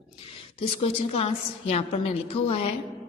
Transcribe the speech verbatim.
तो इस क्वेश्चन का आंसर यहाँ पर मैंने लिखा हुआ है